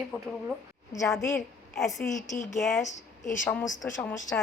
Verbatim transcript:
পটলগুলো। যাদের acidity, gas এই সমস্ত সমস্যা